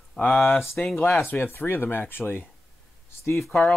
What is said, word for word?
Uh, stained glass, we have three of them actually. Steve Carl.